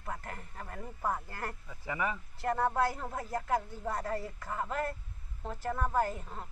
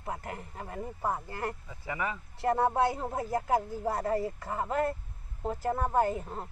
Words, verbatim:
पता है अब नहीं पा गए हैं। चना चना बाई हूँ भैया, कर दी बार एक खावे वो चना बाई हूँ।